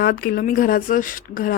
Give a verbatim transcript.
आठ किलो मी घराचं घरा